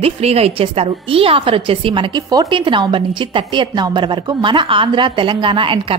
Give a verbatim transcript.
ఫ్రీగా ఇచ్చేస్తారు. ఈ ఆఫర్ వచ్చేసి మనకి ఫోర్టీన్త్ నవంబర్ నుంచి థర్టీయత్ నవంబర్ వరకు మన ఆంధ్ర, తెలంగాణ అండ్